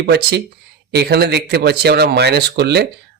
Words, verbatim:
পাচ্ছি এখানে দেখতে পাচ্ছি আমরা মাইনাস করলে